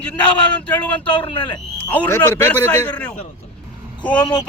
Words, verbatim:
ಜಿಂದಾಬಾದ್ ಅಂತ ಹೇಳುವಂತವ್ರ ಮೇಲೆ ಅವ್ರನ್ನ ಬೆಳೆಸ್ತಾ ಇದ್ರಿ ನೀವು. ಕೋಮು